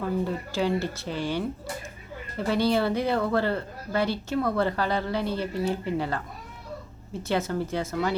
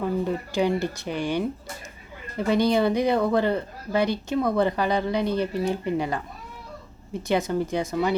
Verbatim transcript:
ஒன்று ரெண்டு செயின். இப்போ நீங்கள் வந்து இதை ஒவ்வொரு வரிக்கும் ஒவ்வொரு கலரில் நீங்கள் பின்னல் பின்னலாம், வித்தியாசம் வித்தியாசமாக